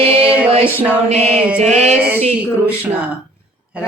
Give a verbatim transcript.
વૈષ્ણવને Jay Shri Krishna.